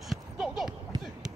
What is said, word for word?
动动。